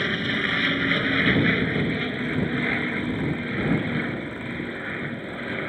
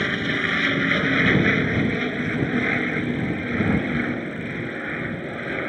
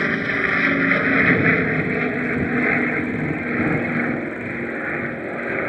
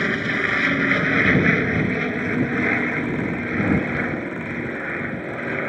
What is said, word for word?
(no speech)